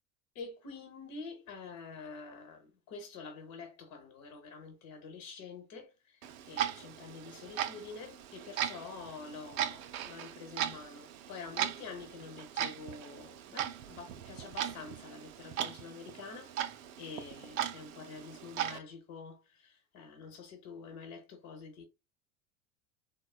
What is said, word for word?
E quindi eh, questo l'avevo letto quando ero veramente adolescente, e Cent'anni di solitudine, e perciò l'ho l'ho ripreso in mano. Poi erano molti anni che non leggevo, beh, abba- mi piace abbastanza la letteratura sudamericana, e è un po' realismo magico. Eh, non so se tu hai mai letto cose di...